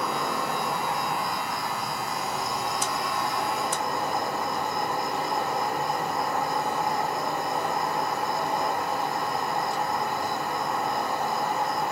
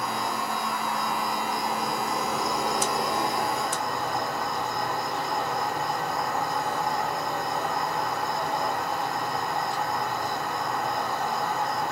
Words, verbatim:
(no speech)